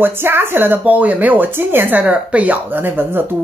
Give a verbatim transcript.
我加起来的包也没有我今年在这儿被咬的那蚊子多。